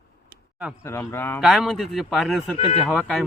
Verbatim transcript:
राम राम. काय म्हणते तुझे पार्लर सर्कलची हवा काय